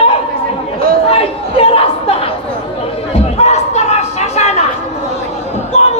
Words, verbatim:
Teraz tak! Teraz teraz Szaszana!